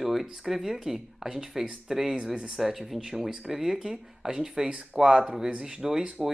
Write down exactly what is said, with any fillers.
oito e escrevi aqui. A gente fez três vezes sete, vinte e um e escrevi aqui. A gente fez quatro vezes dois, oito.